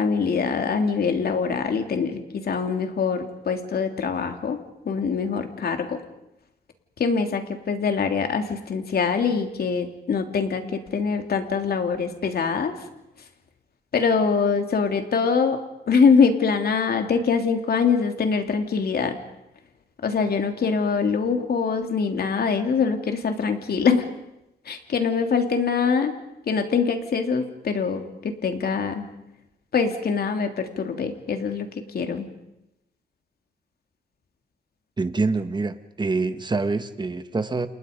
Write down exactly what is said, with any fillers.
habilidad a nivel laboral y tener quizá un mejor puesto de trabajo, un mejor cargo, que me saque pues del área asistencial y que no tenga que tener tantas labores pesadas. Pero sobre todo, mi plan a- de aquí a cinco años es tener tranquilidad. O sea, yo no quiero lujos ni nada de eso, solo quiero estar tranquila. Que no me falte nada, que no tenga excesos, pero que tenga, pues que nada me perturbe. Eso es lo que quiero. Te entiendo, mira, eh, sabes, Eh, estás a-